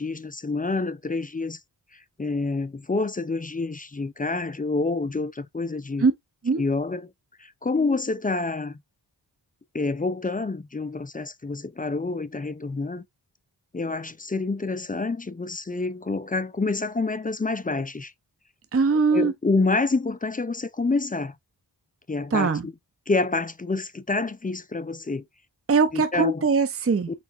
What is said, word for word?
dias na semana, três dias, eh, com força, dois dias de cardio ou de outra coisa de de Uhum. ioga. Como você tá, eh, voltando de um processo que você parou e tá retornando, eu acho que seria interessante você colocar começar com metas mais baixas. Porque Ah. o mais importante é você começar, que é a parte Tá. que é a parte que você que tá difícil pra você. É o que Então acontece.